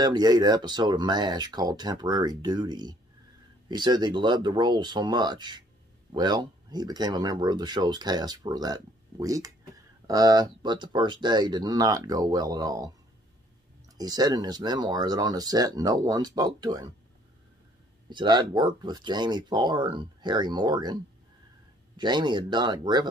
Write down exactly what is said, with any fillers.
seventy-eight episode of MASH called Temporary Duty. He said that he loved the role so much. Well, he became a member of the show's cast for that week, uh, but the first day did not go well at all. He said in his memoir that on the set, no one spoke to him. He said, I'd worked with Jamie Farr and Harry Morgan. Jamie had done a Griffith